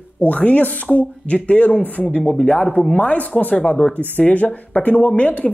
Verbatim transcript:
o risco de ter um fundo imobiliário, por mais conservador que seja, para que no momento que